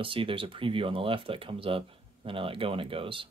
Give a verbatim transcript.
You'll see there's a preview on the left that comes up, then I let go and it goes.